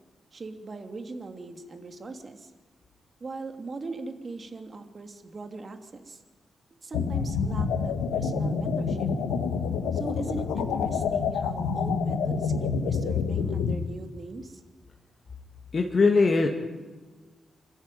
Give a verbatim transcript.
shaped by regional needs and resources. While modern education offers broader access, it sometimes lacks that personal mentorship. So, isn't it interesting how old methods keep resurfacing under new names? It really is.